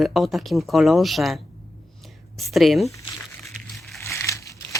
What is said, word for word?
o takim kolorze pstrym.